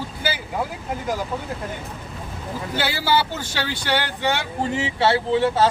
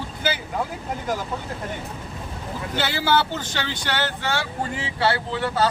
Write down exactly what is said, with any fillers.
कुठल्याही राहू दे खाली, त्याला पडू दे खाली. कुठल्याही महापुरुषाविषयी जर कुणी काय बोलत